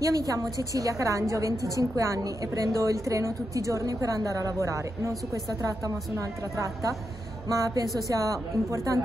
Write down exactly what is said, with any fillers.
Io mi chiamo Cecilia Carangio, ho venticinque anni e prendo il treno tutti i giorni per andare a lavorare, non su questa tratta ma su un'altra tratta, ma penso sia importante